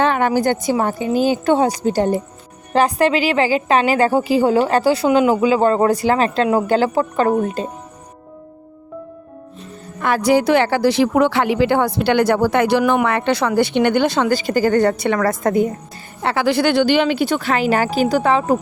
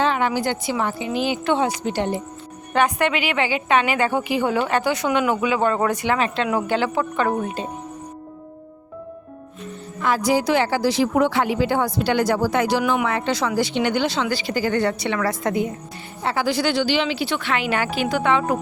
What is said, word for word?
আর আমি যাচ্ছি মাকে নিয়ে একটু হসপিটালে। রাস্তায় বেরিয়ে ব্যাগের টানে দেখো কি হলো, এত সুন্দর নখগুলো বড় করেছিলাম, একটা নখ গেল পট করে উল্টে। আর যেহেতু একাদশী পুরো খালি পেটে হসপিটালে যাব, তাই জন্য মা একটা সন্দেশ কিনে দিল, সন্দেশ খেতে খেতে যাচ্ছিলাম রাস্তা দিয়ে। একাদশীতে যদিও আমি কিছু খাই না, কিন্তু তাও টুক